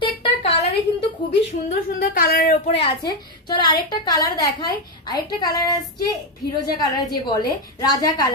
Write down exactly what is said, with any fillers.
প্রত্যেকটা কালারে কিন্তু খুবই সুন্দর সুন্দর কালারের উপরে আছে। চলো আরেকটা কালার দেখাই, আরেকটা কালার আসছে ফিরোজা কালার, যে বলে রাজা কালার।